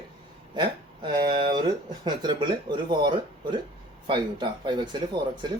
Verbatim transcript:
ഒരു ത്രിബിള്, ഒരു ഫോറ്, ഒരു ഫൈവ് കേട്ടോ. Five XL, four XL,